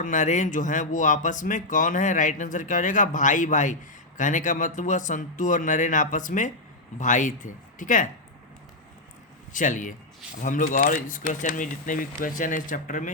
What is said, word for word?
नरेन जो है वो आपस में कौन है, राइट आंसर क्या हो जाएगा, भाई भाई। कहने का मतलब हुआ संतू और नरेन आपस में भाई थे, ठीक है। चलिए अब हम लोग और इस क्वेश्चन में जितने भी क्वेश्चन है इस चैप्टर में